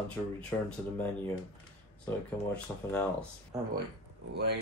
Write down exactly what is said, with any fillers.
to return to the menu so I can watch something else. I have like